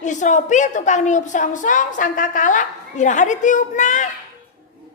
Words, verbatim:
Israfil tukang niup songsong sangka kalah iraha ditiupna.